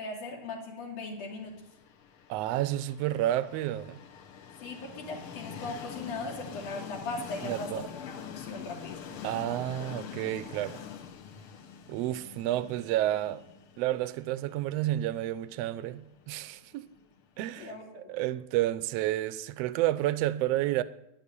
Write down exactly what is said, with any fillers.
Voy a hacer máximo en veinte minutos. Ah, eso es súper rápido. Sí, porque ya que tienes todo cocinado, excepto la, la pasta y la La pasta pa- tiene una cocción rapidísima. Ah, ok, claro. Uf, no, pues ya, la verdad es que toda esta conversación ya me dio mucha hambre. Sí, amor. Entonces, creo que voy a aprovechar para ir a